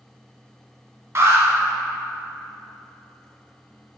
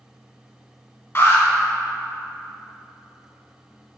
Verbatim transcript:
(no speech)